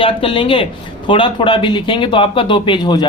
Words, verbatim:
याद कर लेंगे, थोड़ा थोड़ा भी लिखेंगे तो आपका दो पेज हो जाएगा।